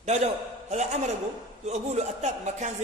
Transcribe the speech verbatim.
ဒါကြောင့်ဟလာအမရကိုသူအခုလိုအသက်မခံ